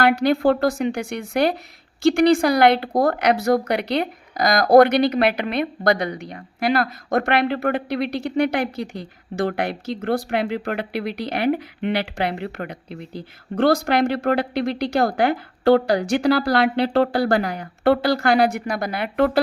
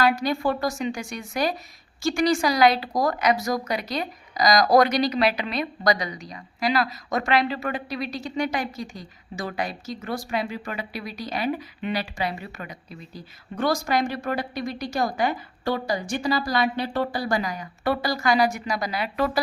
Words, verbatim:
Plant ने photosynthesis से कितनी सनलाइट को एब्जॉर्ब करके ऑर्गेनिक मैटर में बदल दिया, है ना। और प्राइमरी प्रोडक्टिविटी कितने टाइप की थी, दो टाइप की, gross primary productivity and net primary productivity. Gross primary productivity क्या होता है, टोटल जितना प्लांट ने टोटल बनाया, टोटल खाना जितना बनाया, टोटल